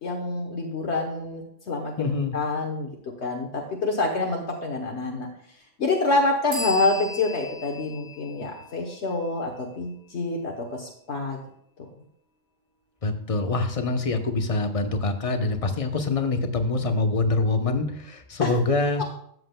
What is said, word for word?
yang liburan selama akhir Mhm. pekan gitu kan, tapi terus akhirnya mentok dengan anak-anak. Jadi terlewatkan hal-hal kecil kayak itu tadi mungkin ya facial atau pijit atau ke spa gitu. Betul. Wah, senang sih aku bisa bantu Kakak dan yang pasti aku senang nih ketemu sama Wonder Woman. Semoga